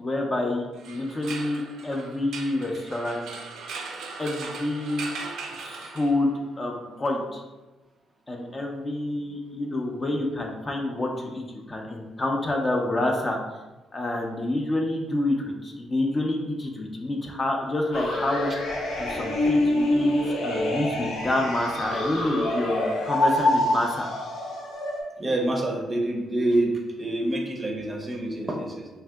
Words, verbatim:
whereby literally every restaurant, every food uh, point, and every you know where you can find what to eat, you can encounter the gurasa, and they usually do it with they usually eat it with meat. How just like how in some places you eat uh, meat with gram masa. I don't know if you're conversant with masa. Yeah, master, they, they, they, they make it like this and same with it. Yes, yes.